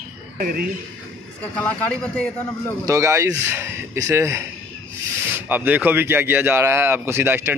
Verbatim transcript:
इसका कलाकारी बताइए तो ना लोग। तो गाइस इसे अब देखो भी क्या किया जा रहा है, आपको सीधा स्टैंड